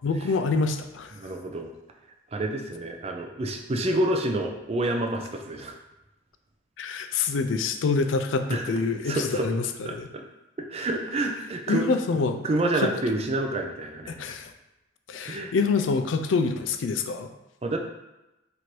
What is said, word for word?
僕もありました。なるほど。あれですよね。あの牛、牛殺しの大山マスカスでした。すでに死闘で戦ったというエピソードありますからね。井原さんは熊じゃなくて牛なのかいみたいなね。井原さんは格闘技とか好きですか？あだ